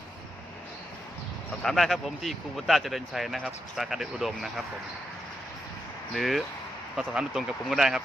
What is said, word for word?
สอบถามได้ครับผมที่คูโบต้าเจริญชัยนะครับสาขาเดชอุดมนะครับผมหรือมาสอบถามตรงกับผมก็ได้ครับ